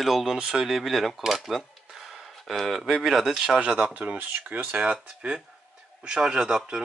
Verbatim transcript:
olduğunu söyleyebilirim kulaklığın. Ee, ve bir adet şarj adaptörümüz çıkıyor. Seyahat tipi. Bu şarj adaptörü